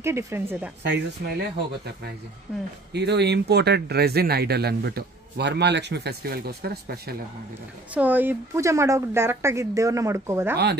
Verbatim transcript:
Difference ಇದೆ sizes ಮೇಲೆ ಹೋಗುತ್ತೆ ಪ್ರೈಸ್. ಇದು ಇಂಪೋರ್ಟೆಡ್ ರೆಸಿನ್ ಐಡಲ್ ಅಂದ್ಬಿಟ್ಟು ವರಮಹಾಲಕ್ಷ್ಮಿ ಫೆಸ್ಟಿವಲ್ ಗೋಸ್ಕರ ಸ್ಪೆಷಲ್ ಆಗಿ ಮಾಡಿರೋದು. ಸೊ ಈ ಪೂಜೆ ಮಾಡೋ ಡೈರೆಕ್ಟ್ ಆಗಿ ದೇವ್ರನ್ನ ಮಾಡ್ಕೋಬೋದಾ?